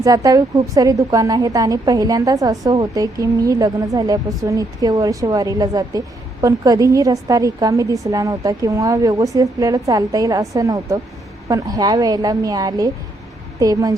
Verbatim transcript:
जातावेळी खूप सारी दुकानं आहेत आणि पहिल्यांदाच असं होतंय की मी लग्न झाल्यापासून इतके वर्ष वारीला जाते पण कधीही रस्ता रिकामी दिसला नव्हता किंवा व्यवस्थित आपल्याला चालता येईल असं नव्हतं. पण ह्या वेळेला मी आले ते म्हणजे